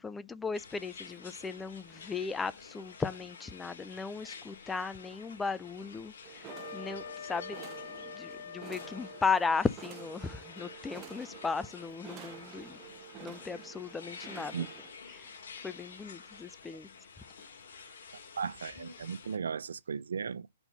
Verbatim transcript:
Foi muito boa a experiência de você não ver absolutamente nada, não escutar nenhum barulho, não, sabe, de, de meio que parar assim no, no tempo, no espaço, no, no mundo e não ter absolutamente nada. Foi bem bonita essa experiência. Massa, é, é muito legal essas coisas. É,